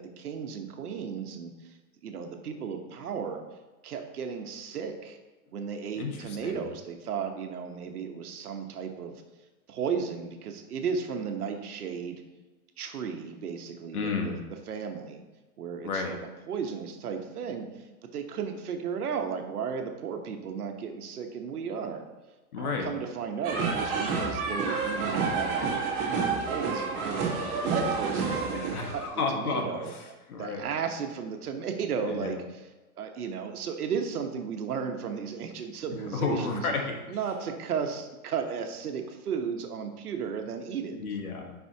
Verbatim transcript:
the kings and queens and you know the people of power kept getting sick when they ate Interesting. tomatoes. They thought, you know, maybe it was some type of poison because it is from the nightshade tree, basically the, the Mm, the family where it's like right. a poisonous type thing, but they couldn't figure it out. Like, why are the poor people not getting sick and we are? Uh, come Right. to find out, it was because they were eating uh, poison, lead poisoning when they cut the tomato. The Right. acid from the tomato, like, Yeah. uh, you know, so it is something we learned from these ancient civilizations Right. not to cuss, cut acidic foods on pewter and then eat it. Yeah.